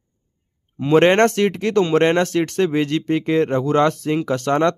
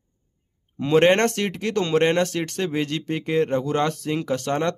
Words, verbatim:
Morena seat की, तो Morena seat से बीजेपी के रघुराज सिंह कसाना